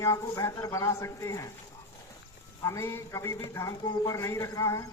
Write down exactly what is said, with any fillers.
दुनिया को बेहतर बना सकते हैं। हमें कभी भी धर्म को ऊपर नहीं रखना है।